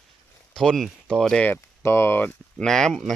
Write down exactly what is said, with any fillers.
ทนต่อแดดต่อน้ำนะ